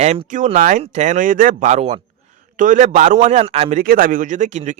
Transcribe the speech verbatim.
M Q nine ten হয়ে দে বারো one তইলে বারো ওয়ান আমেরিকায় দাবি করছে কিন্তু